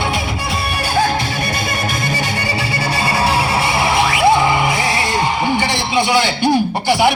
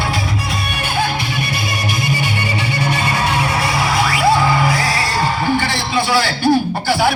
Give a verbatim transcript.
ఒక్కసారి